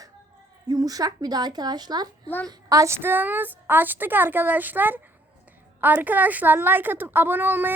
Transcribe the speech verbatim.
Yumuşak bir de arkadaşlar. Lan açtığımız açtık arkadaşlar. Arkadaşlar like atıp abone olmayı